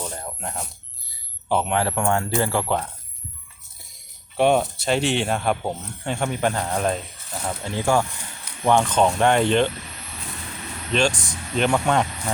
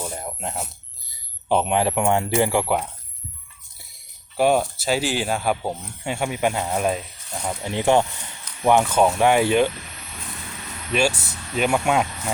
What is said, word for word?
แล้วนะครับออกมาประมาณเดือนกว่าๆก็ใช้ดีนะครับผมไม่ค่อยมีปัญหาอะไรนะครับอันนี้ก็วางของได้เยอะเยอะเยอะมากๆนะ